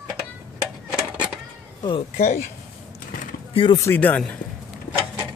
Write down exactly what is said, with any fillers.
Okay. Beautifully done.